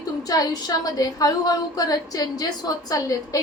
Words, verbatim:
तुमच्या आयुष्यामध्ये हळूहळू करत चेंजेस होत चाललेत.